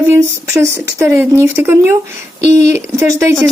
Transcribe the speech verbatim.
więc przez cztery dni w tygodniu i też dajcie